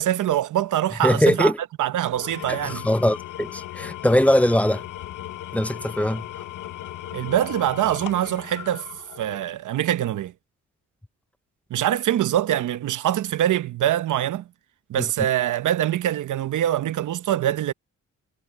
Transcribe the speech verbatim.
اسافر، لو احبطت اروح اسافر على البلد اللي بعدها، بسيطه يعني. خلاص ماشي. طب ايه البلد اللي بعدها اللي نفسك تسافرها؟ البلد اللي بعدها اظن عايز اروح حته في امريكا الجنوبيه. مش عارف فين بالظبط يعني، مش حاطط في بالي بلد معينه، بس آه، بلد امريكا الجنوبيه وامريكا الوسطى، البلاد اللي